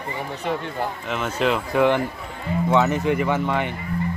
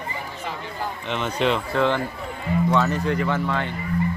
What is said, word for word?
มาเชื่อพี่วะเออมาเชื่อเชื่อหวานนี่เชื่อจะบ้านไม้